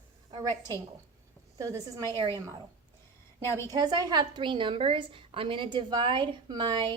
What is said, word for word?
a rectangle. So this is my area model. Now because I have three numbers, I'm going to divide my